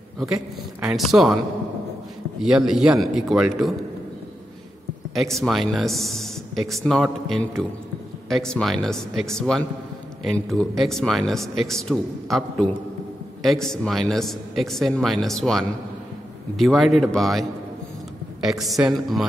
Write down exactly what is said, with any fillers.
okay, and so on. Ln equal to x minus x naught into x minus x one into x minus x two up to x minus xn minus one divided by xn minus